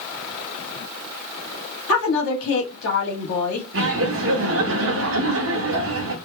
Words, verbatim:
Have another cake, darling boy.